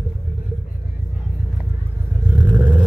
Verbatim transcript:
(no speech)